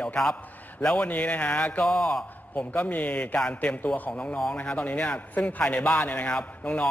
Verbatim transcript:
เดี๋ยวครับแล้ววันนี้นะฮะก็ผมก็มีการเตรียมตัวของน้องๆนะฮะตอนนี้เนี่ยซึ่งภายในบ้านเนี่ยนะครับน้องๆ